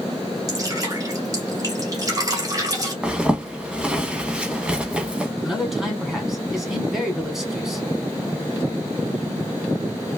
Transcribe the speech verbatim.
Another time, perhaps, is a very below seduce.